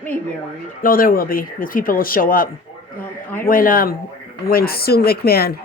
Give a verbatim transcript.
Maybe buried. No, there will be, because people will show up. Um, I don't when know. um when Sue McMahon